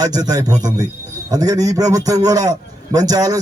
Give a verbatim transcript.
బాధ్యత అయిపోతుంది. అందుకని ఈ ప్రభుత్వం కూడా మంచి ఆలోచన